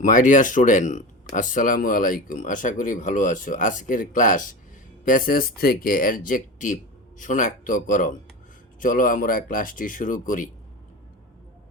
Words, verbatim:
My dear student, আসসালামু আলাইকুম। আশা করি ভালো আছো। আজকের ক্লাস প্যাসেজ থেকে অ্যাডজেক্টিভ শনাক্তকরণ। চলো আমরা ক্লাসটি শুরু করি।